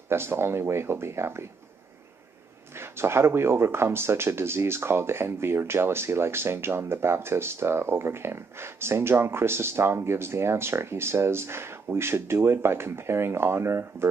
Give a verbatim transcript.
That's the only way he'll be happy. So how do we overcome such a disease called envy or jealousy like Saint John the Baptist uh, overcame? Saint John Chrysostom gives the answer. He says we should do it by comparing honor versus